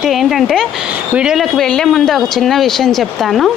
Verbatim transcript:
ఏంటంటే వీడియోలోకి వెళ్ళే ముందు ఒక చిన్న విషయం చెప్తాను.